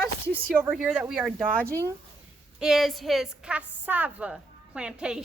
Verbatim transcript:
You see over here that we are dodging is his cassava plantation.